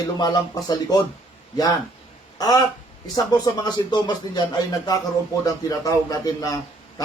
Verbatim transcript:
lumalampas sa likod. Yan. At isa po sa mga sintomas din yan ay nagkakaroon po ng tinatawag natin na